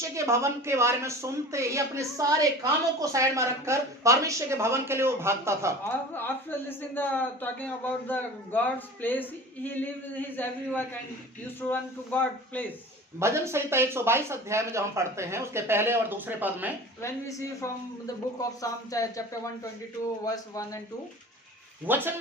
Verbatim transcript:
के भवन के बारे में सुनते ही अपने सारे कामों को साइड में रखकर परमेश्वर के भवन के लिए वो भागता था. After listening the talking about the God's place, he lived his every work and used to run to God's place. भजन संहिता एक सौ बाईस अध्याय में जब हम पढ़ते हैं उसके पहले और दूसरे पद में, when we see from the book of Psalm chapter one twenty-two verse one and two, वचन